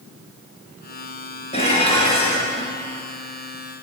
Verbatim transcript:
(no speech)